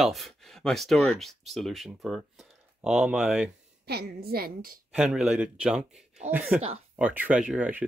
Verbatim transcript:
my storage yeah. solution for all my pens and pen-related junk. All stuff. Or treasure, I should